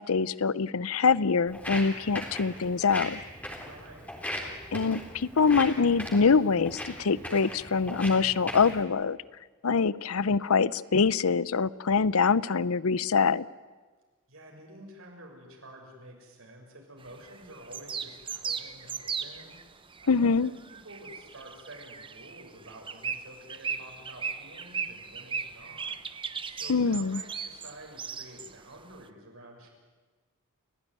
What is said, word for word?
days feel even heavier when you can't tune things out. And people might need new ways to take breaks from emotional overload, like having quiet spaces or planned downtime to reset. Yeah, needing time to recharge makes sense if emotions are always just happening out there. What if hmm people would start setting rules about when it's okay to talk about feelings and when it's not? So, how Hmm. might society create boundaries around